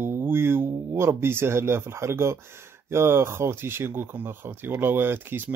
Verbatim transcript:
وربي يسهل لها في الحرقه. يا خوتي شي نقول لكم يا خوتي، والله واعد كيس